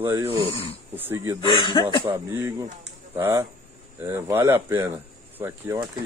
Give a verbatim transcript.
Aí os seguidores do nosso amigo, tá? É, vale a pena. Isso aqui é uma criança.